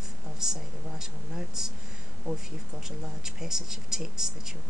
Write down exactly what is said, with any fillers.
of, say, the write-on notes, or if you've got a large passage of text that you're